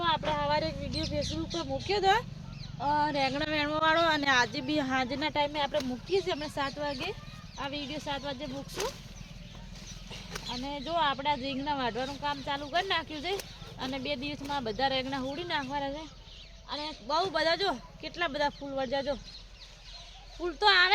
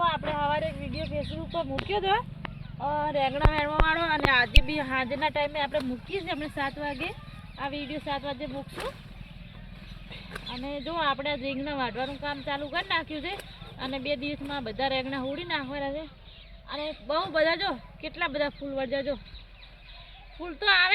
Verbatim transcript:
આપણે સવારે એક વિડીયો ફેસબુક પર મૂક્યો હતો રેંગણા વેણવાવાળો, અને આજે બી હાજરના ટાઈમે આપણે મૂકીએ છીએ. અમે સાત વાગે આ વિડીયો સાત વાગે મૂકશું. અને જો આપણે રીંગણા વાઢવાનું કામ ચાલુ કરી નાખ્યું છે, અને બે દિવસમાં બધા રેંગણા હોડી નાખવાના છે. અને બહુ બધા જો કેટલા બધા ફૂલ વળજા, જો ફૂલ તો આવે